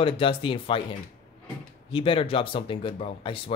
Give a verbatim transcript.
Go to Dusty and fight him. He better drop something good, bro. I swear.